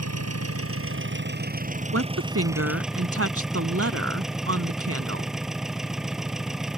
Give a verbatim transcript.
Wet the finger and touch the letter on the candle.